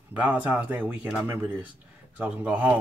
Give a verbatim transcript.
Valentine's Day weekend, I remember this, because I was going to go home.